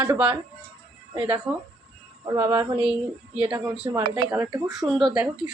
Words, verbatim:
আটবার। এই দেখো ওর বাবা এখন এই ইয়েটা করছে মালটা, এই কালারটা খুব সুন্দর, দেখো কি